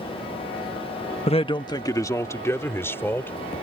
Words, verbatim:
But I don't think it is altogether his fault.